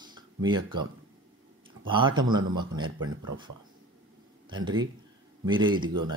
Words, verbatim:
మీ యొక్క పాఠములను మాకు నేర్పండి ప్రభువా. తండ్రి, మీరే ఇదిగో నా